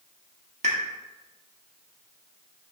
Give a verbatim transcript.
(no speech)